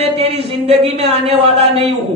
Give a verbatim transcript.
तेरी जिंदगी में आने वाला नहीं हूं।